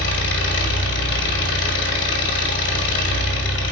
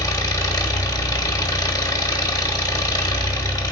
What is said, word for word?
(no speech)